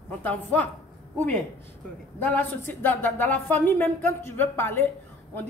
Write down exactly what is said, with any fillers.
On t'envoie. Ou bien, dans la, dans, dans, dans la famille, même quand tu veux parler, on dit